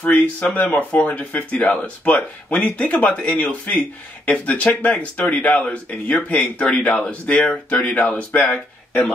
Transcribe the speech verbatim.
free. Some of them are four hundred fifty dollars. But when you think about the annual fee, if the check bag is thirty dollars and you're paying thirty dollars there, thirty dollars back,